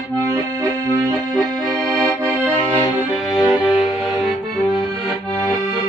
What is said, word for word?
(no speech)